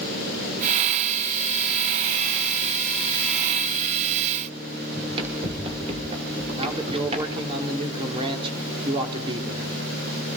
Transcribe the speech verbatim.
Now that you're working on the Newcomb Ranch, you ought to be there.